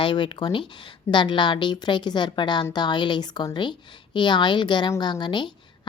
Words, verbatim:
కడాయి పెట్టుకొని దాంట్లో డీప్ ఫ్రైకి సరిపడా అంత ఆయిల్ వేసుకోండి. ఈ ఆయిల్ గరం కాగానే